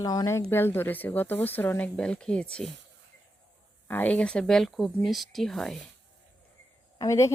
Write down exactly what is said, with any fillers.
অনেক বেল ধরেছে, গত বছর অনেক বেল খেয়েছি। আর এই গাছের বেল খুব মিষ্টি হয়। আমি দেখে